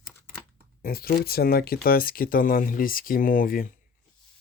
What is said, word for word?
Інструкція на китайській та на англійській мові.